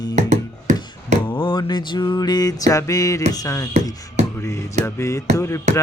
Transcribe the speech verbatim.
মন জুড়ে যাবে রে সাথী, ভরে যাবে তোর প্রাণ।